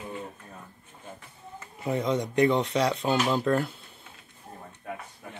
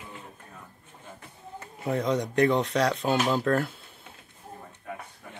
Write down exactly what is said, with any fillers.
Oh, hang on. That's... Oh, oh, that big old fat foam bumper. Anyway, that's, that's